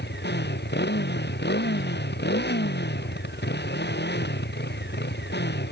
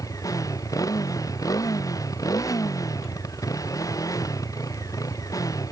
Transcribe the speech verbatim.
(no speech)